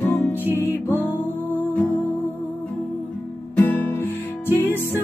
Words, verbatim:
空气薄。即使